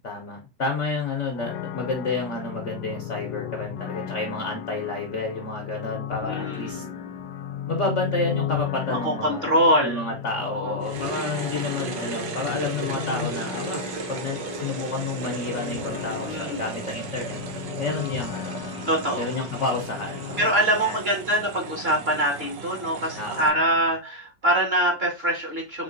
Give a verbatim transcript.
Tama, tama yung ano na maganda yung ano, maganda yung cybercrime talaga tsaka yung mga anti-libel yung mga gano'n para at least Mm. mababantayan yung karapatan ng mga Makokontrol. ng mga tao, oo. Para hindi naman ano, para alam ng mga tao na, aba, 'pag na sinubukan mong manira ng ibang tao sa gamit ang internet, meron diyang ano, Totoo. meron diyang kaparusahan, Pero oo. alam mo maganda napag-usapan natin 'to 'no, kasi Oo. para para nape-fresh ulit yung